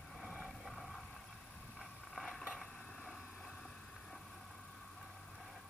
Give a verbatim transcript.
(no speech)